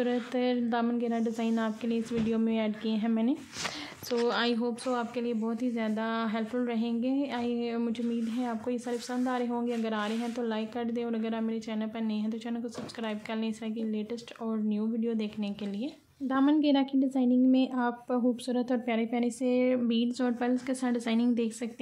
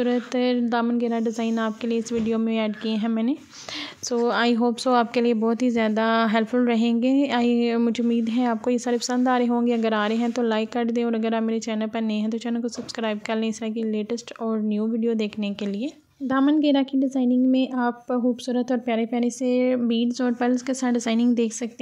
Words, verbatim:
खूबसूरत दामन घेरा डिज़ाइन आपके लिए इस वीडियो में ऐड किए हैं मैंने। सो आई होप सो आपके लिए बहुत ही ज़्यादा हेल्पफुल रहेंगे। आई मुझे उम्मीद है आपको ये सारे पसंद आ रहे होंगे। अगर आ रहे हैं तो लाइक कर दें और अगर आप मेरे चैनल पर नए हैं तो चैनल को सब्सक्राइब कर लें इस तरह की लेटेस्ट और न्यू वीडियो देखने के लिए। दामन घेरा की डिज़ाइनिंग में आप खूबसूरत और प्यारे प्यारे से बीड्स और पर्ल्स के साथ डिज़ाइनिंग देख सकते हैं।